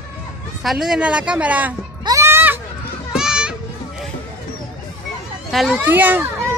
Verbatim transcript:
Saluden a la cámara. ¡Hola! A Lucía.